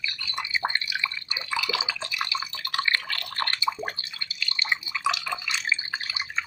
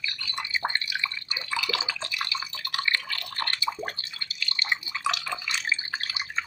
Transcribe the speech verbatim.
(no speech)